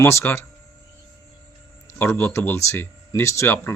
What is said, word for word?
নমস্কার, অরূপ দত্ত বলছি। নিশ্চয়ই আপনারা